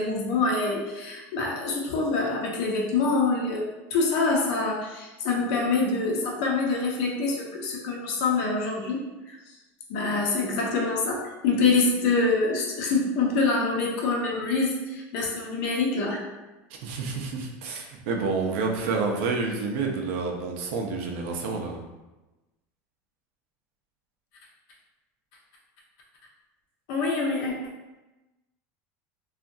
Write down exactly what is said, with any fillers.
mouvements et bah, je trouve, heu, avec les vêtements, le tout ça, ça ça nous permet de ça permet de refléter ce que ce que nous sommes, heu, aujourd'hui. Bah, c'est exactement ça. Une playlist, heu, on peut la nommer Core Memories version numérique là. Mais bon, on vient de faire un vrai résumé de la bande son d'une génération, là. Oui, oui,